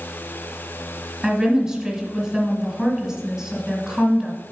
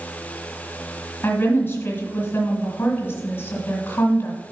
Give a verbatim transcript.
I remonstrated with them on the heartlessness of their conduct,